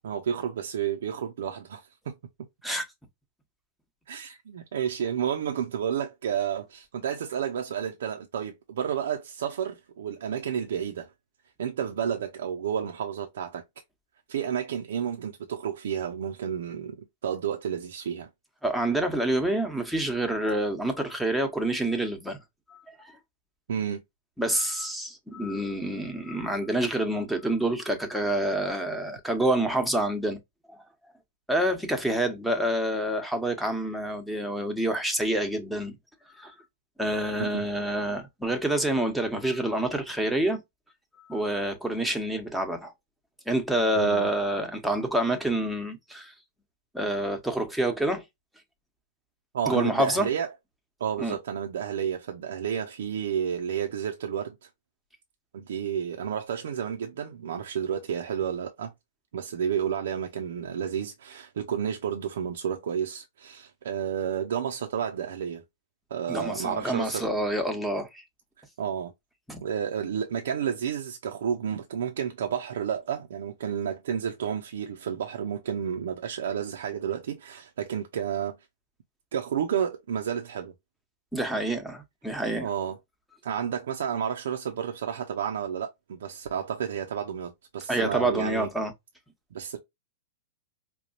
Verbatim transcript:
هو بيخرج بس بيخرج لوحده. ماشي، المهم كنت باقول لك آه، كنت عايز أسألك بقى سؤال. أنت طيب بره بقى السفر والأماكن البعيدة، أنت في بلدك أو جوه المحافظة بتاعتك، في أماكن إيه ممكن تبقى تخرج فيها وممكن تقضي وقت لذيذ فيها؟ عندنا في القليوبية مفيش غير القناطر الخيرية وكورنيش النيل اللي في بنها امم بس. مم، ما عندناش غير المنطقتين دول ك ك ك كجوه المحافظة عندنا. آه في كافيهات بقى، حدائق عامة، ودي ودي وحش سيئة جدا. آه غير كده زي ما قلت لك مفيش غير القناطر الخيرية وكورنيش النيل بتاع بنها. انت امم انت عندكم اماكن آه تخرج فيها وكده اه جوه انا من المحافظة؟ الدقهلية. اه مم. بالظبط، انا من الدقهلية. فالدقهلية في اللي هي جزيرة الورد. دي انا ما رحتهاش من زمان جدا، ما اعرفش دلوقتي هي حلوة ولا لا، بس دي بيقولوا عليها مكان لذيذ. الكورنيش برضو في المنصورة كويس. آه، جمصة تبع الدقهلية. آه، ما جمصة اعرفش جمصة بصراحة. آه، يا الله. اه آه، مكان لذيذ كخروج، ممكن ممكن كبحر لا، يعني ممكن انك تنزل تعوم فيه في البحر، ممكن ما بقاش ألذ حاجة دلوقتي، لكن ك كخروجه ما زالت حلوه. دي حقيقة دي حقيقة. اه عندك مثلا، انا ما اعرفش راس البر بصراحه تبعنا ولا لا، بس اعتقد هي تبع دمياط، بس هي تبع ما يعني. دمياط اه. بس